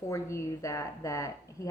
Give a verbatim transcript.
for you that that he